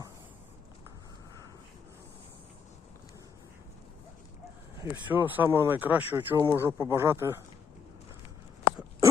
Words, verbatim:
І всього самого найкращого, чого можу побажати